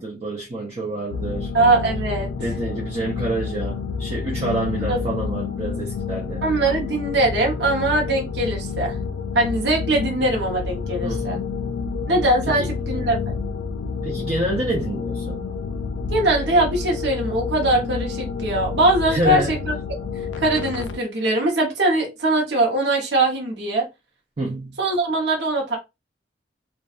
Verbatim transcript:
Barış Manço vardır. Aa evet. Dediğim gibi Cem Karaca, şey Üç Haramiler falan var biraz eskilerde. Onları dinlerim ama denk gelirse. Hani zevkle dinlerim ama denk gelirse. Hı. Nedense Peki. açıp dinleme. Peki genelde ne dinliyorsun? Genelde ya bir şey söyleyeyim mi? O kadar karışık ki ya. Bazen gerçekten Karadeniz türküleri. Mesela bir tane sanatçı var Onay Şahin diye. Hı. Son zamanlarda ona tak